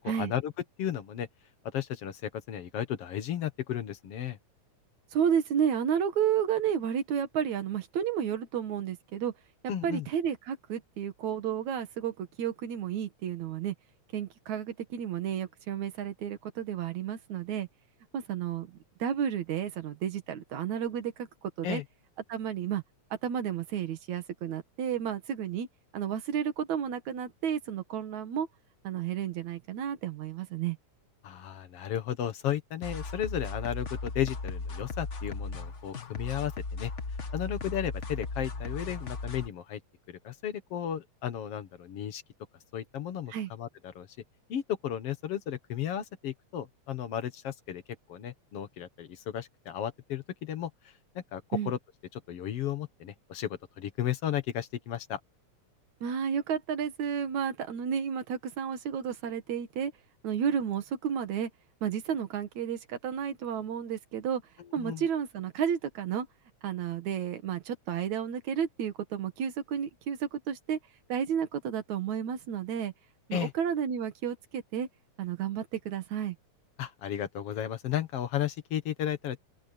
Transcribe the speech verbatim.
こうアはい。ナログっていうのもね、私たちの生活には意外と大事になってくるんですね。そうですね、アナログがね、割とやっぱりあの、ま、人にもよると思うんですけど、やっぱりうんうん。手で書くっていう行動がすごく記憶にもいいっていうのはね、研究科学的にもね、よく証明されていることではありますので、ま、そのダブルでそのデジタルとアナログで書くことで、ええ。頭にま、頭でも整理しやすくなって、まあ、すぐにあの、忘れることもなくなって、その混乱もあの、減るんじゃないかなって思いますね。ああ、なるほど。そういったね、それぞれアナログとデジタルの良さっていうものをこう組み合わせてね、アナログであれば手で書いた上で、また目にも入ってくるから、それでこう、あの、なんだろう、認識とかそういったものもはい。深まるだろうし、いいところをね、それぞれ組み合わせていくと、あの、マルチタスクで結構ね、納期だったり忙しくて慌ててる時でも、なんかうん。心としてちょっと余裕を持ってね、お仕事取り組めそうな気がしてきました。まあ、良かったです。まあ、たあのね、今たくさんお仕事されていて、あの、夜も遅くまで、ま、時差の関係で仕方ないとは思うんですけど、ま、もうんうん。ちろんその家事とかの、あの、で、ま、ちょっと間を抜けるっていうことも休息に休息として大事なことだと思いますので、あの、おええ。体には気をつけて、あの、頑張ってください。あ、ありがとうございます。なんかお話聞いていただいたら